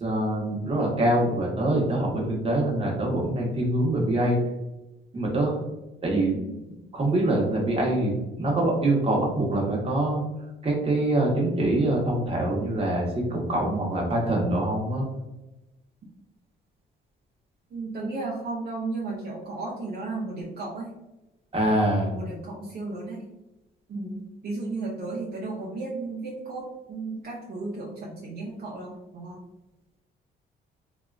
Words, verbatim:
ờ, rất là cao, và tớ thì tớ học bên kinh tế nên là tớ vẫn đang thiên hướng về bê a. Nhưng mà tớ, tại vì không biết là là bê a thì nó có yêu cầu bắt buộc là phải có các cái ờ, chứng chỉ ờ, thông thạo như là C cộng cộng hoặc là Python đồ không á? Ừ, tớ nghĩ là không đâu, nhưng mà kiểu có thì nó là một điểm cộng ấy, À, một điểm cộng siêu lớn này. Ừ. Ví dụ như là tớ thì tớ đâu có biết viết code, ừ, các thứ kiểu chuẩn chỉnh như các cậu đâu đúng không?